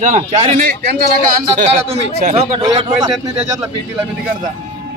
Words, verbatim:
चारी नाही त्यांचा नका अंदाज काढा तुम्ही. त्याच्यातला पेटीला मी तिकडचा